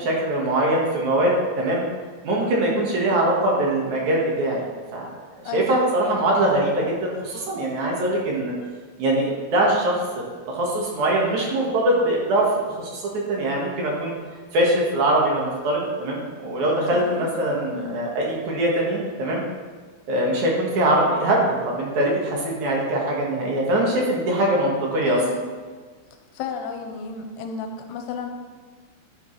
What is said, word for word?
شكل معين في مواد، تمام، ممكن ما يكونش ليها علاقه بالمجال بتاعي. فشايفها بصراحه معادله غريبه جدا، خصوصا يعني عايز اقول لك ان يعني ابداع الشخص في تخصص معين مش مرتبط بابداعه في التخصصات الثانيه. يعني ممكن اكون فاشل في العربي لنفترض، تمام، ولو دخلت مثلا اي كليه ثانيه، تمام، مش هيكون فيها عربي، هبل. طب انت ليه بتحاسبني عليه كحاجه نهائيه؟ فانا مش شايف ان دي حاجه منطقيه اصلا. فعلا يعني انك مثلا